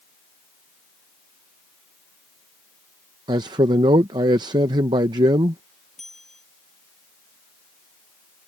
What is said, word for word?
As for the note I had sent him by Jim,